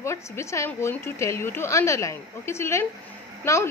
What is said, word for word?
words which I am going to tell you to underline. Okay children, now